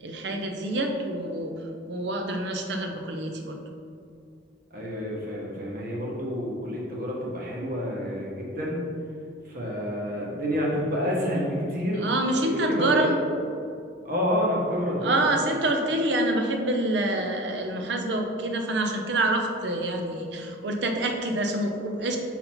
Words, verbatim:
الحاجة ديّة و وأقدر إن أنا أشتغل بكُلّيتي برضه. أيوه، أيوه فاهم، فاهم. هي برضه كُلّية التجارة بتبقى حلوة جدًا، فالدنيا هتبقى أسهل بكتير آه، مش أنت بكتير أوي تجارة؟ آه، آه، أنا تجارة آه، أصل أنت قُلت لي أنا باحب ال المحاسبة وكده، فأنا عشان كده عرفت يعني قُلت أتأكد عشان ما ما ابقاش